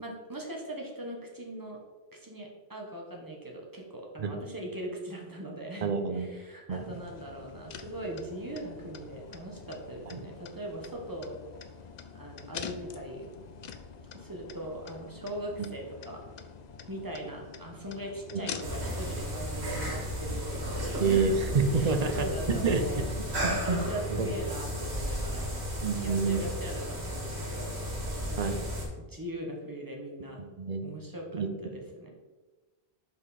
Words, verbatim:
まあ、もしかしたら人の口の口に合うかわかんないけど、結構あの私はいける口だったので、あとなんだろうな、すごい自由な国で楽しかったですね。例えば外あの歩いてたりすると、あの小学生とかみたいな、あそんぐらいちっちゃい子が一人で乗ってるような、えー、自由な国でみんな面白かったですね。